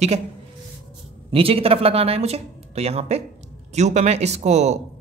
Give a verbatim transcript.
ठीक है, नीचे की तरफ लगाना है मुझे, तो यहाँ पे क्यू पे मैं इसको